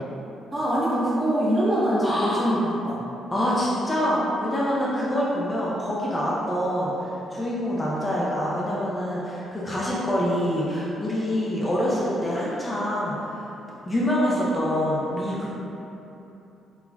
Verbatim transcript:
아, 아니, 그거 이름만 알지 보지는 못했다. 아, 진짜? 왜냐면은 그걸 보면 거기 나왔던 주인공 남자애가, 왜냐면은 그 가십걸이 우리 어렸을 때 한참 유명했었던 미